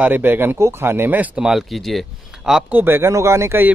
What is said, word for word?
सारे बैगन को खाने में इस्तेमाल कीजिए। आपको बैगन उगाने का ये